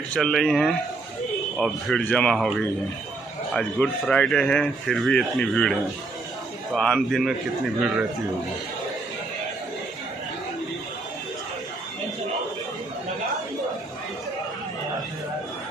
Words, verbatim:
चल रही हैं और भीड़ जमा हो गई है। आज गुड फ्राइडे है फिर भी इतनी भीड़ है, तो आम दिन में कितनी भीड़ रहती होगी।